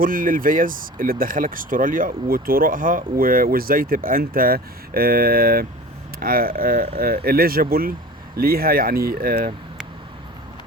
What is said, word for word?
كل الفيز اللي تدخلك استراليا وطرقها وازاي تبقى انت اليجيبل ليها، يعني